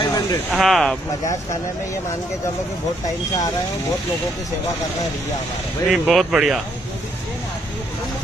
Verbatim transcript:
हाँ, बजाज खाने में ये मान के चलो कि बहुत टाइम से आ रहे हैं, बहुत लोगों की सेवा कर रहे हैं भैया हमारे। बहुत बढ़िया।